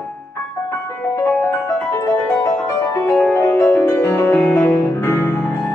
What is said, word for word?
(no speech)